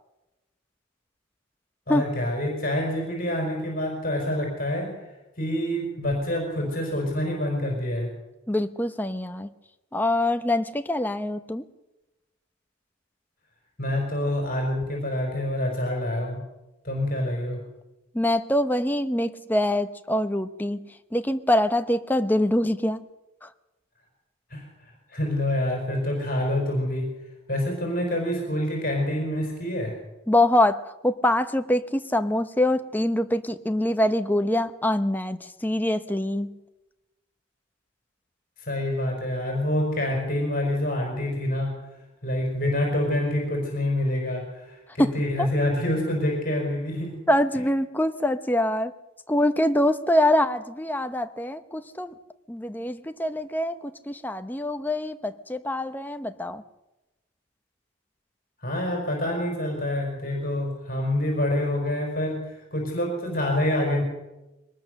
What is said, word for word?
हाँ। और क्या, ये चैट जीपीटी आने के बाद तो ऐसा लगता है कि बच्चे अब खुद से सोचना ही बंद कर दिया है। बिल्कुल सही यार। और लंच पे क्या लाए हो तुम? मैं तो आलू के पराठे और अचार लाया हूँ। तुम क्या लाई हो? मैं तो वही मिक्स वेज और रोटी, लेकिन पराठा देखकर दिल डूल गया। लो यार, फिर तो खा लो तुम भी। वैसे तुमने कभी स्कूल की कैंटीन मिस की है? बहुत। वो पांच रुपए की समोसे और तीन रुपए की इमली वाली गोलियां अनमैच, सीरियसली। सही बात है यार, वो कैंटीन वाली जो आंटी थी ना, लाइक बिना टोकन के कुछ नहीं मिलेगा। कितनी हंसी आती है उसको देख के अभी भी। सच, बिल्कुल सच यार। स्कूल के दोस्त तो यार आज भी याद आते हैं। कुछ तो विदेश भी चले गए, कुछ की शादी हो गई, बच्चे पाल रहे हैं, बताओ। हाँ यार, पता नहीं चलता है। देखो, हम भी बड़े हो गए हैं, पर कुछ लोग तो ज़्यादा ही आगे